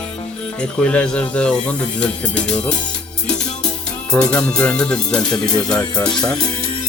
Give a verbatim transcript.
Equalizer'da onu da düzeltebiliyoruz. Program üzerinde de düzeltebiliyoruz arkadaşlar.